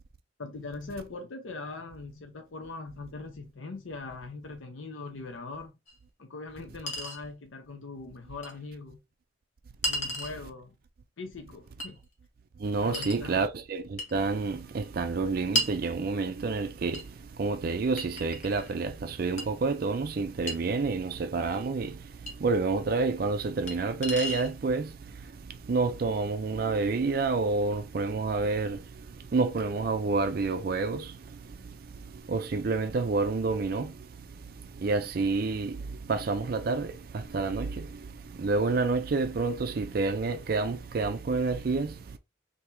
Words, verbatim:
Practicar ese deporte te da, en cierta forma, bastante resistencia, es entretenido, liberador, aunque obviamente no te vas a desquitar con tu mejor amigo en un juego físico. No, Claro sí, está. claro, siempre están, están los límites. Llega un momento en el que, como te digo, si se ve que la pelea está subida un poco de tono, se interviene y nos separamos y volvemos otra vez. Y cuando se termina la pelea, ya después nos tomamos una bebida o nos ponemos a ver, nos ponemos a jugar videojuegos o simplemente a jugar un dominó y así pasamos la tarde hasta la noche. Luego en la noche de pronto si te, quedamos, quedamos con energías,